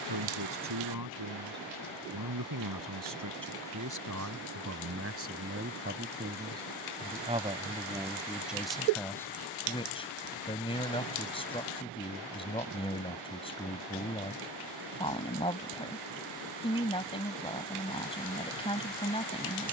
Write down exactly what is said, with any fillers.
includes two large rooms, one looking out on a stretch of clear sky above a mass of low covered buildings, and the other on the wall of the adjacent house, which, though near enough to obstruct the view, is not near enough to exclude all light. Fallen in love with her. He knew nothing of love and imagined that it counted for nothing in his